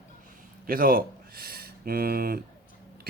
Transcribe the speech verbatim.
그래서 음